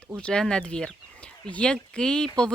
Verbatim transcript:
уже на двір. Який повинен